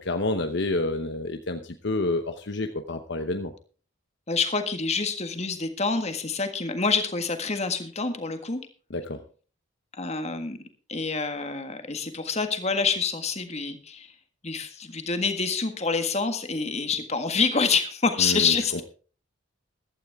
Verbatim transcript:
clairement, on avait, heu, été un petit peu, heu, hors sujet, quoi, par rapport à l'événement. Bah, je crois qu'il est juste venu se détendre et c'est ça qui m'a moi j'ai trouvé ça très insultant pour le coup. D'accord. Hem et heu et c'est pour ça, tu vois, là, je suis censée lui lui f lui donner des sous pour l'essence et et j'ai pas envie, quoi, tu vois? J'ai Mmh, je juste com